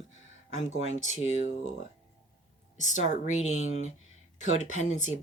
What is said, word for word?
I'm going to start reading Codependency